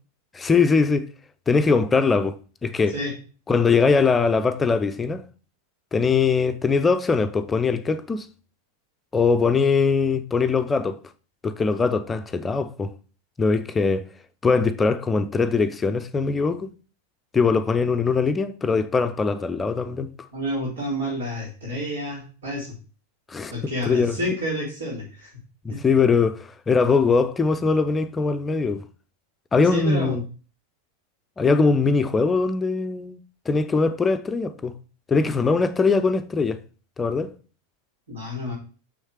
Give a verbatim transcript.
Sí, sí, sí. Tenéis que comprarla, po. Es que Sí. cuando llegáis a la, la parte de la piscina, tenéis, tenéis dos opciones, pues poní el cactus o poní, poní los gatos, po. Pues que los gatos están chetados, pues. ¿No veis que pueden disparar como en tres direcciones, si no me equivoco? Tipo, los ponían en una, en una línea, pero disparan para las de al lado también, po. A mí me gustaban más las estrellas, para eso. Porque iban en Estrella cinco direcciones. Sí, pero era poco óptimo si no lo poníais como al medio, po. Había Sí, pero un, había como un minijuego donde tenéis que poner puras estrellas, pues. Tenéis que formar una estrella con estrellas, ¿te verdad? no, no.